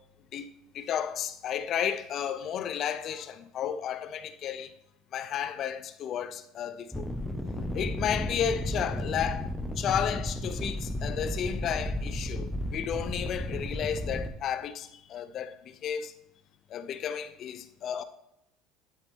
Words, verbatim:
de- detox. I tried uh, more relaxation, how automatically my hand went towards uh, the food. It might be a cha- la- challenge to fix at the same time issue. We don't even realize that habits uh, that behaves uh, becoming is uh,